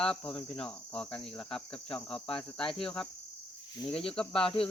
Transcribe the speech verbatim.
ครับพ่อเป็นพี่น้องพอกันอีกแล้วครับกับช่องเขาปลาสไตล์เที่ยวครับวันนี้ก็อยู่กับบ่าวที่